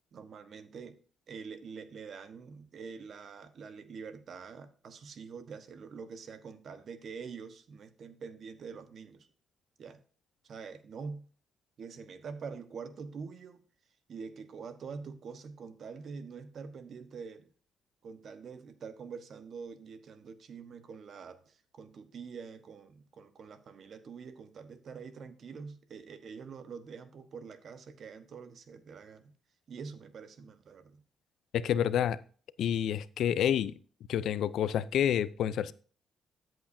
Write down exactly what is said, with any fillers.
Normalmente eh, le, le- le dan eh, la, la li- libertad a sus hijos de hacer lo, lo que sea con tal de que ellos no estén pendientes de los niños. ¿Ya? O sea, eh, no, que se meta para el cuarto tuyo y de que coja todas tus cosas con tal de no estar pendiente de él, con tal de estar conversando y echando chisme con la, con tu tía, con, con, con la familia tuya, con tal de estar ahí tranquilos. Eh, eh, ellos lo- los dejan por, por la casa, que hagan todo lo que se les dé la gana. Y eso me parece mal, la verdad. Es que es verdad. Y es que, hey, yo tengo cosas que pueden ser